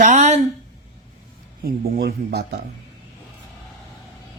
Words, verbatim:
Tan! Yung bungol ng bata.